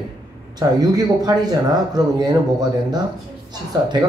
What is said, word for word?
자, 육이고 팔이잖아. 그러면 얘는 뭐가 된다? 십사. 대각